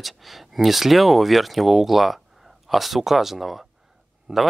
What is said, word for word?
не с левого верхнего угла, а с указанного. Давай